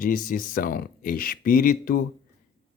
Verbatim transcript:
disse São Espírito